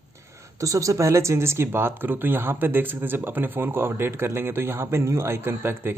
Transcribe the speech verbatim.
तो सबसे पहले चेंजेस की बात करूँ तो यहाँ पे देख सकते हैं जब अपने फ़ोन को अपडेट कर लेंगे तो यहाँ पे न्यू आइकन पैक देखें